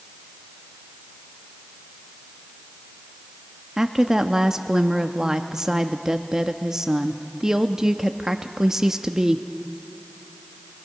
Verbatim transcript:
After that last glimmer of life beside the deathbed of his son, the old Duke had practically ceased to be.